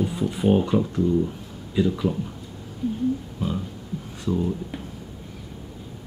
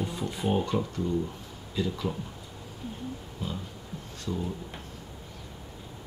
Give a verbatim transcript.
four o'clock to eight o'clock. Mm-hmm. uh, so